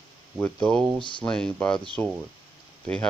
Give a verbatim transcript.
with those slain by the sword. They have